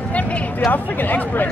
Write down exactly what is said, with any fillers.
Dude, I'm freaking expert.